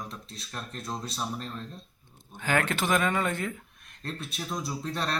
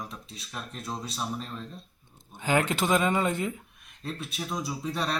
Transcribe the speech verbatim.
ਤਫਤੀਸ਼ ਕਰਕੇ ਜੋ ਵੀ ਸਾਹਮਣੇ ਹੋਏਗਾ। ਹੈ ਕਿੱਥੋਂ ਦਾ ਰਹਿਣ ਵਾਲਾ ਜੀ? ਇਹ ਪਿੱਛੇ ਤੋਂ ਯੂਪੀ ਦਾ ਰਹਿਣ